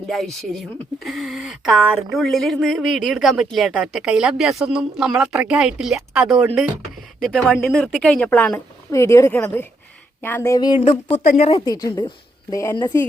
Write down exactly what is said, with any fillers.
എൻ്റെ ഐശ്വര്യം. കാറിൻ്റെ ഉള്ളിലിരുന്ന് വീഡിയോ എടുക്കാൻ പറ്റില്ല കേട്ടോ. ഒറ്റ കയ്യിൽ അഭ്യാസമൊന്നും നമ്മളത്രയ്ക്ക് ആയിട്ടില്ല. അതുകൊണ്ട് ഇതിപ്പോൾ വണ്ടി നിർത്തി കഴിഞ്ഞപ്പോഴാണ് വീഡിയോ എടുക്കണത്. ഞാൻ ദേ വീണ്ടും പുത്തഞ്ചിറ എത്തിയിട്ടുണ്ട്. ദേ എന്നെ സ്വീ